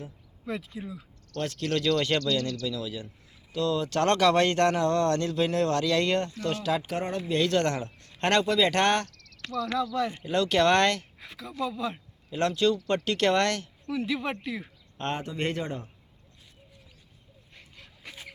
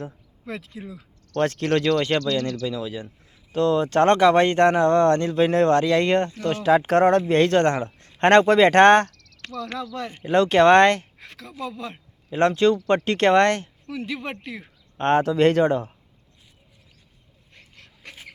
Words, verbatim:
પાંચ કિલો પાંચ કિલો જેવો છે ભાઈ અનિલભાઈનો વજન. તો ચાલો કાભાજી તાને હવે અનિલભાઈને વારી આવી છે તો સ્ટાર્ટ કરો. બેસી જતા હાડો આના ઉપર બેઠા એટલે શું કહેવાય એટલે આમ ચેવું પટ્ટી કહેવાય ઊંધી પટ્ટી. હા તો બેસી જડો.